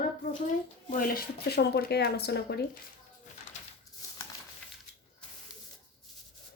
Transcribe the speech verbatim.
আমরা প্রথমে ময়লা সূত্র সম্পর্কে আলোচনা করি।